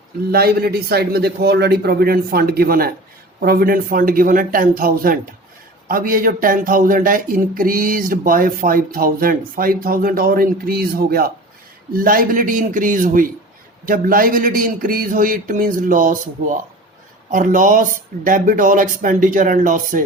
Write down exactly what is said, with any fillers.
Liability side में देखो already provident fund given है, प्रोविडेंट फंड गिवन है टेन थाउजेंड। अब ये जो टेन थाउजेंड है increased by five thousand, five thousand और इंक्रीज हो गया, लाइबिलिटी इंक्रीज हुई। जब लाइबिलिटी इंक्रीज हुई इट मीन्स लॉस हुआ, और loss debit all expenditure and losses.